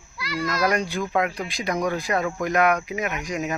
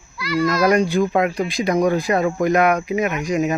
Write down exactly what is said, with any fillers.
Nagaland zoo park तो बेसि डांगर होइसे आरो पयला केनेका थाकिसे एनेका